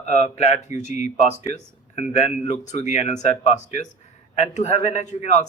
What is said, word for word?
uh, CLAT U G past years and then look through the N L S A T past years. And to have an edge, you can also